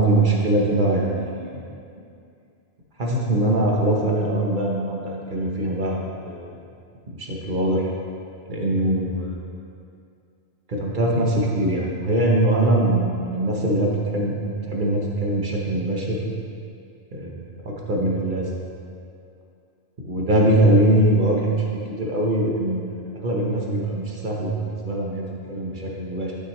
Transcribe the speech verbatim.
المشكلة كده يعني حاسس إن أنا خلاص آخر الأمل بقى إن أنا أبدأ أتكلم فيها بقى بشكل واضح، لأنه كتبتها في نفسي كتير يعني. وهي إنه أنا من الناس اللي هي بتحب بتحب إنها تتكلم بشكل مباشر آه، أكتر من اللازم. وده بيخليني بواجه مشاكل كتير قوي، لأن أغلب الناس بيبقى مش سهل بالنسبة لها إن هي تتكلم بشكل مباشر.